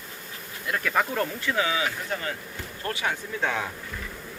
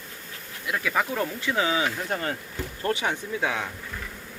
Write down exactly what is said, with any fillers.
이렇게 밖으로 뭉치는 현상은 좋지 않습니다.